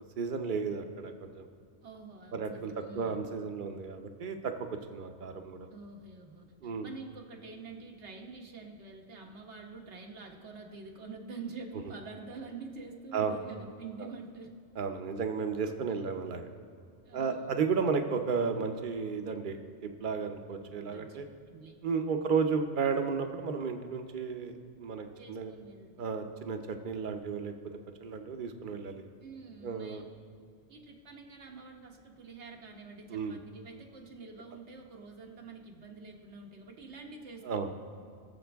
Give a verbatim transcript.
Season లేదు అక్కడ కొంచెం. ఓహో! మరి ఓకే. అటుకులు ఓకే. తక్కువ అన్ సీజన్‌లో ఉంది గాబట్టి తక్కువకొచ్చింది ఆ కారం గూడా. ఓకే. ఓహో! హ్మ్. మరి ఇంకొకటేంటంటే ఈ ట్రైన్ విషయానికి వెళ్తే అమ్మ వాళ్ళు ట్రైన్‌లో అది కొనొద్దు, ఇది కొనొద్దు అని చెప్పి హుహు. పదార్థాలన్నీ చేస్తూ ఉంటారు అవును. గదా! పిండి వంటలు. అవును. నిజంగా మేము జేసుకొనెళ్ళాం అలాగా. ఆ! అది గూడా మనకొక మంచి ఇదండి. టిప్‌లాగా అనుకోవచ్చు. మంచి ఎలాగంటే టిప్‌లే. హ్మ్. ఒకరోజు ప్రయాణం ఉన్నప్పుడు మనం ఇంటి నుంచి మనకి చిన్నగా చేసుకొని వెళ్తే. ఆ! చిన్న చట్నీలు లాంటివో లేకపోతే పచ్చళ్ళు లాంటివో తీసుకొని వెళ్ళాలి. హ్మ్. వే ఆహ్, ఈ ట్రిప్ అనంగానే అమ్మ వాళ్ళు ఫస్ట్ పులిహార కానివ్వండి, హ్మ్. చపాతీ ఇవైతే కొంచెం నిల్వ చపాతీ. ఉంటే ఒక రోజంతా మనకి ఇబ్బంది లేకుండా ఉంటాయి కాబట్టి ఇలాంటివి చేస్తూ అవును.